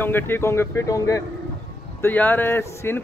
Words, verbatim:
होंगे, ठीक होंगे, फिट होंगे। तो यार सीन